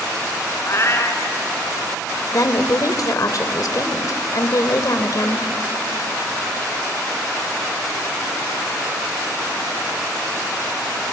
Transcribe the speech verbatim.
Then they believed their object was brilliant, and they lay down again.